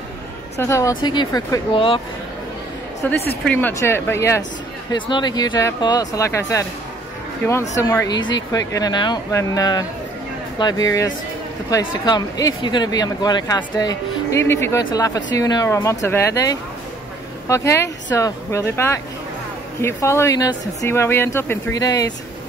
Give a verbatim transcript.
So I thought, well, I'll take you for a quick walk. So this is pretty much it, but yes, it's not a huge airport. So like I said, if you want somewhere easy, quick in and out, then uh, Liberia's the place to come. If you're going to be on the Guanacaste, even if you're going to La Fortuna or Monteverde. Okay, so we'll be back. Keep following us and see where we end up in three days.